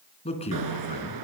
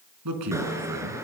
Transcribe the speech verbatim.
Look here, my friend.